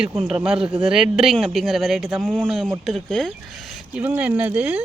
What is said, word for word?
இருக்குன்ற மாதிரி இருக்குது. ரெட் ரிங் அப்படிங்கிற வெரைட்டி தான். மூணு மொட்டு இருக்குது. இவங்க என்னது